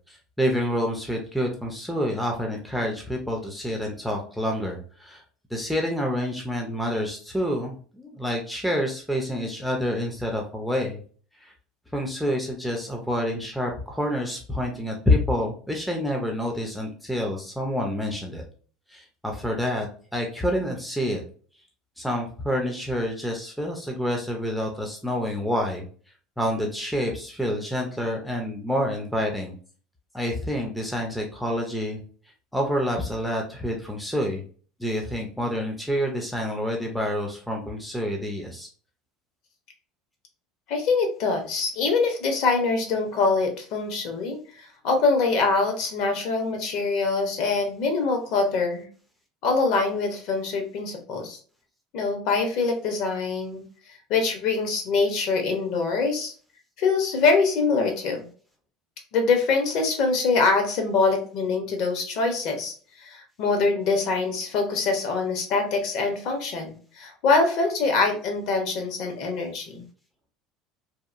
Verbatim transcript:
Living rooms with good feng shui often encourage people to sit and talk longer. The seating arrangement matters too, like chairs facing each other instead of away. Feng Shui suggests avoiding sharp corners pointing at people, which I never noticed until someone mentioned it. After that, I couldn't unsee it. Some furniture just feels aggressive without us knowing why. Rounded shapes feel gentler and more inviting. I think design psychology overlaps a lot with Feng Shui. Do you think modern interior design already borrows from Feng Shui ideas? I think it does. Even if designers don't call it feng shui, open layouts, natural materials, and minimal clutter all align with feng shui principles. No, biophilic design, which brings nature indoors, feels very similar too. The difference is feng shui adds symbolic meaning to those choices. Modern designs focuses on aesthetics and function, while feng shui adds intentions and energy.